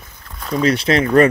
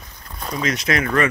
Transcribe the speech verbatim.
It's going to be the standard run.